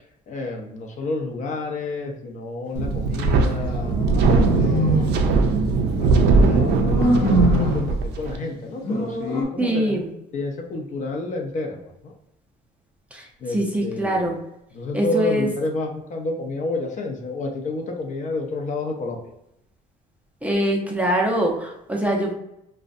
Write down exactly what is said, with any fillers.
Eh, no solo los lugares, sino la comida, no compartir con la gente, ¿no? Pero sí como que la Sí, experiencia cultural entera, pues, ¿no? sí, sí, Este, claro. entonces tú Eso en los lugares es, vas buscando comida boyacense, o a ti te gusta comida de otros lados de Colombia. eh, claro, o sea, yo